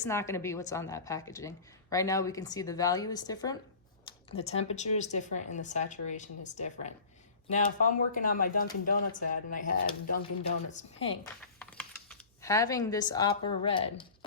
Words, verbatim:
It's not going to be what's on that packaging. Right now we can see the value is different, the temperature is different, and the saturation is different. Now if I'm working on my Dunkin' Donuts ad and I have Dunkin' Donuts pink, having this Opera red